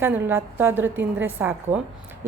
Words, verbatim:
ತಂದ್ರಲ್ಲ ಹತ್ತು ಆದರೂ ತಿಂದರೆ ಸಾಕು.